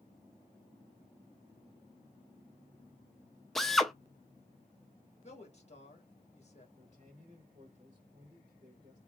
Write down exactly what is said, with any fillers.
No, it star, he said, Britannia importa es muy